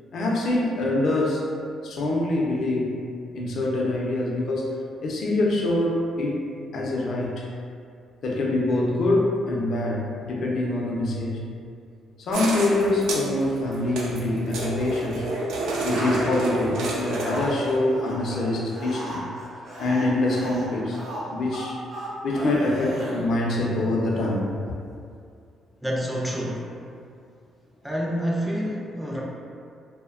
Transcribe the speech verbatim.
I have seen elders strongly believe in certain ideas because a serial showed it as a right that can be both good and bad depending on the message. Some serials promote family unity and compassion, which is positive, while others show unnecessary suspicion and endless conflicts, which which might affect the mindset over the time. That's so true. And I feel uh,